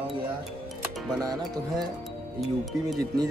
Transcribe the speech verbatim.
यार बनाना तो है यूपी में जितनी